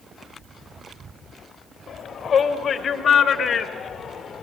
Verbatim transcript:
All the humanities